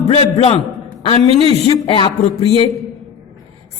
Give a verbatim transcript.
bleu blanc en mini-jupe est approprié.